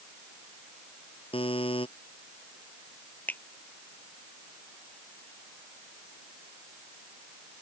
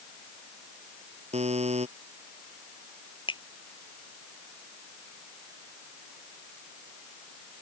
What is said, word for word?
(no speech)